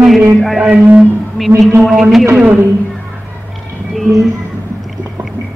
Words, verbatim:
and Mimiko Nikiori. Please.